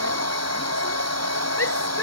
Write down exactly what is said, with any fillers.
(no speech)